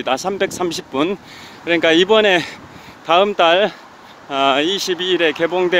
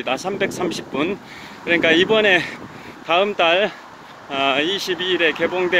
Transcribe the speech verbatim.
삼백삼십 분. 그러니까 이번에 다음 달 이십이 일에 개봉된